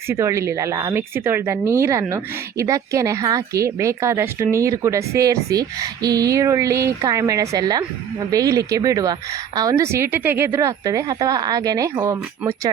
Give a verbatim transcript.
Mixie ತೊಳಿಲಿಲ್ಲಲ್ಲ, ಆ mixie ತೊಳೆದ ನೀರನ್ನು ಇದಕ್ಕೇ ಹಾಕಿ ಬೇಕಾದಷ್ಟು ನೀರು ಕೂಡ ಸೇರಿಸಿ ಈ ಈರುಳ್ಳಿ ಕಾಯಿಮೆಣಸೆಲ್ಲ ಬೇಯಲಿಕ್ಕೆ ಬಿಡುವ. ಒಂದು ಸೀಟಿ ತೆಗೆದರೂ ಆಗ್ತದೆ ಅಥವಾ ಹಾಗೆಯೇ ಮುಚ್ಚಳ